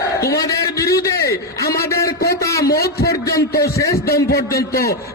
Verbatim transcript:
তোমাদের বিরুদ্ধে আমাদের কথা মত পর্যন্ত শেষ দম পর্যন্ত